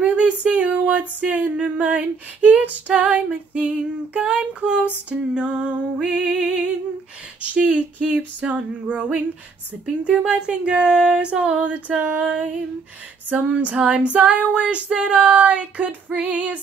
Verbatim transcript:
really see what's in her mind. Each time I think I'm close to knowing, she keeps on growing, slipping through my fingers all the time. Sometimes I wish that I could freeze